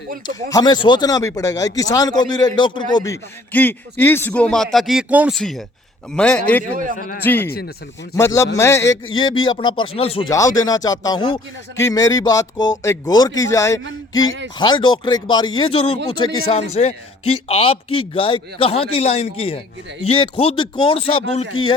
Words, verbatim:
हमें सोचना भी पड़ेगा, किसान को भी, डॉक्टर को भी, कि इस गौ माता की कौन सी है। मैं एक जी मतलब मैं एक ये भी अपना पर्सनल सुझाव देना चाहता हूँ कि मेरी बात को एक गौर की जाए कि हर डॉक्टर एक बार ये जरूर पूछे किसान से कि आपकी गाय कहाँ की लाइन की है, ये खुद कौन सा बुल की है।